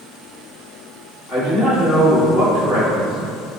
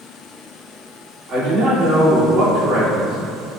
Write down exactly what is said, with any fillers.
I do not know with what correctness